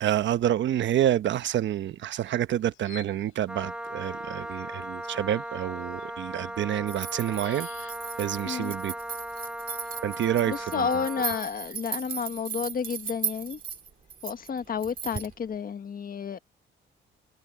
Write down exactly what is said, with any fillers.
آه، اقدر اقول ان هي ده احسن احسن حاجه تقدر تعملها، ان انت بعد ال- ال- الشباب او اللي قدنا يعني بعد سن معين لازم يسيبوا مم. البيت. فانت ايه رايك في بص اه الموضوع ده؟ انا لا انا مع الموضوع ده جدا يعني، واصلا اتعودت على كده يعني.